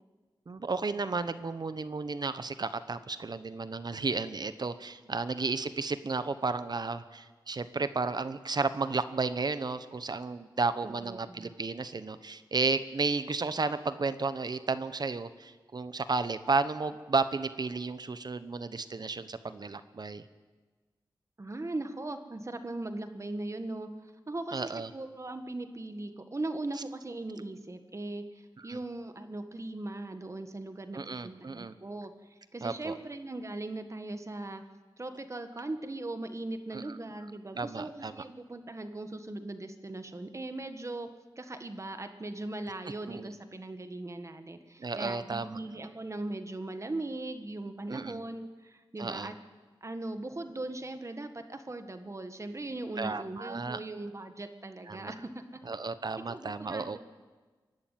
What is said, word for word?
Hmm, okey naman nagmumuni-muni na kasi kakatapos ko lang din mananghalian, eh. Eto, ah, nag-iisip-isip nga ako parang, ah, siyempre parang ang sarap maglakbay ngayon 'no, kung saang dako man ng, ah, Pilipinas, eh, 'no. Eh, may gusto ko sanang pagkuwentuhan o itanong sa'yo kung sakali, paano mo ba pinipili yung susunod mo na destinasyon sa paglalakbay? Ah, naku, ang sarap ngang maglakbay ngayon 'no. Ako kasi Oo, siguro ang pinipili ko unang-una ko kasing iniisip, eh, mm, yung ano klima doon sa lugar na mm, pupuntahan mm. ko. Kasi Opo, siyempre nanggaling na tayo sa tropical country o mainit na mm. lugar, 'di ba? Gusto Tama, ko kasi tama. yung pupuntahan kong susunod na destinasyon, eh, medyo kakaiba at medyo malayo dito sa pinanggalingan natin. Oo, Kaya tama. pipili ako ng medyo malamig yung Mm, panahon, 'di ba? oo. At ano, bukod dun siyempre dapat affordable, siyempre yun yung unang-una Tama, 'no, yung budget talaga. tama. Oo, tama, Ikaw ba tama, oo.